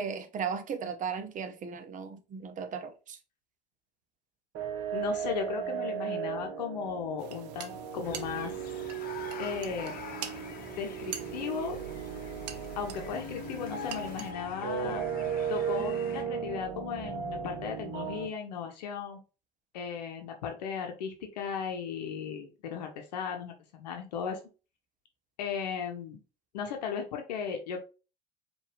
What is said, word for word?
esperabas que trataran que al final no, no trataron eso. No sé, yo creo que me lo imaginaba como un tan, como más eh, descriptivo, aunque fue descriptivo, no sé, me lo imaginaba, tocó la creatividad como en la parte de tecnología, innovación, eh, en la parte artística y de los artesanos, artesanales, todo eso. Em, no sé, tal vez porque yo